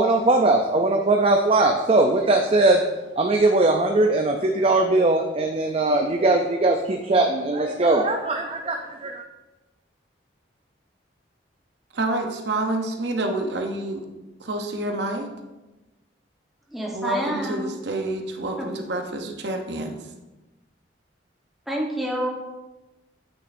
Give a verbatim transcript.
went on Clubhouse. I went on Clubhouse Live. So with that said, I'm gonna give away a hundred and a fifty dollar bill, and then uh, you guys, you guys keep chatting, and let's go. All right, Smiling Smita, are you close to your mic? Yes, Welcome I am. Welcome to the stage. Welcome to Breakfast with Champions. Thank you.